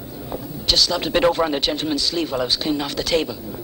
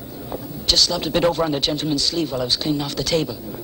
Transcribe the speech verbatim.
Just slopped a bit over on the gentleman's sleeve while I was cleaning off the table.